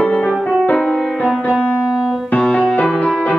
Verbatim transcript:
(no speech)